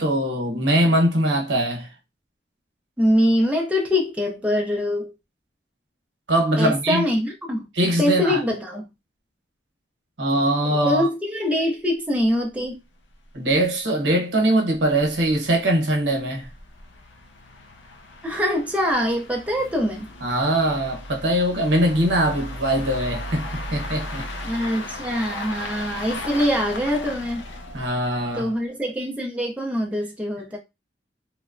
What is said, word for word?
तो मई मंथ में आता है। मई में तो ठीक है, पर कब मतलब ऐसा डेट नहीं ना, फिक्स देना स्पेसिफिक बताओ। है। उसकी ना डेट फिक्स नहीं होती। डेट्स तो डेट तो नहीं होती पर ऐसे ही सेकंड संडे में। अच्छा, ये पता है तुम्हें? हाँ पता ही होगा, मैंने गिना अभी बाय द वे। अच्छा, हाँ इसीलिए आ गया तुम्हें। तो हाँ। हर सेकेंड संडे को मदर्स डे होता है।